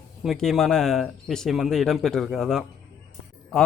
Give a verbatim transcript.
முக்கியமான விஷயம் வந்து இடம்பெற்றிருக்கு. அதான்